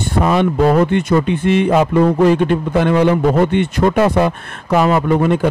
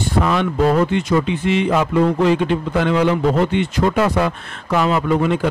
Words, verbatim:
आसान, बहुत ही छोटी सी आप लोगों को एक टिप बताने वाला हूँ। बहुत ही छोटा सा काम आप लोगों ने